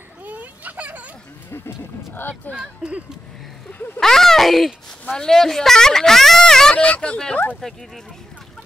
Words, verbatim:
Ay! Malaria! Malaria ka meron po sa gilid.